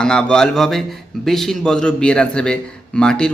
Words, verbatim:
ভাঙা ওয়াল হবে। বেসিন বজ্র বিয়ের আনসার হবে মাটির